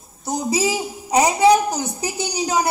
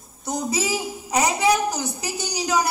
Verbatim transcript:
To be able to speak in Indonesia.